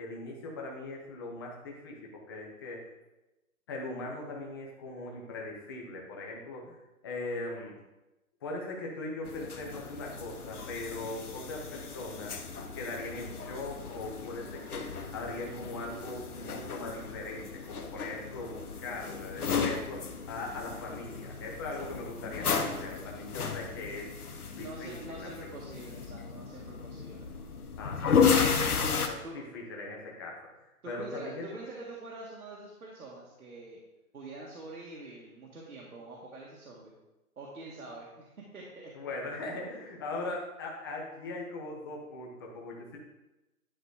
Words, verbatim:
El inicio para mí es lo más difícil porque es que el humano también es como impredecible. Por ejemplo, eh, puede ser que tú y yo pensemos una cosa, pero otras personas quedarían en shock o puede ser que harían como algo mucho más diferente, como por ejemplo buscar respeto a, a la familia. Eso es algo que me gustaría hacer. También yo sé que es difícil. No, no siempre es posible, ¿sabes? No siempre es posible. Ah, es muy difícil en ese caso. ¿Tú pero piensas que, es... que tú fueras una de esas personas que pudieran sobrevivir mucho tiempo en un apocalipsis zombie? ¿O quién sabe? Bueno, ahora aquí hay como dos puntos. Como yo sí